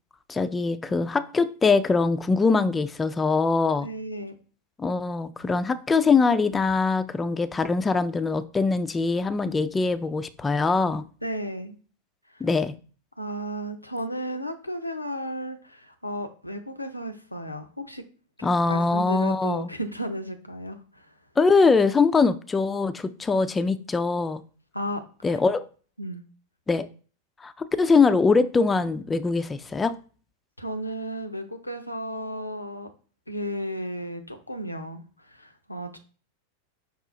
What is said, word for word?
갑자기 그 학교 때 그런 궁금한 게 있어서, 네. 어, 그런 학교 생활이나 그런 게 다른 사람들은 어땠는지 한번 얘기해 보고 싶어요. 네. 네. 아, 저는 학교 생활, 어, 외국에서 했어요. 혹시 좀 말씀드려도 어, 괜찮으실까요? 에, 상관없죠. 좋죠. 재밌죠. 아, 네, 어, 음. 네. 학교 생활을 오랫동안 외국에서 했어요? 저는 외국에서, 예, 조금요. 어,